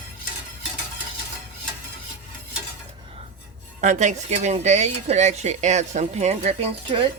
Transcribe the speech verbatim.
On Thanksgiving Day, you could actually add some pan drippings to it.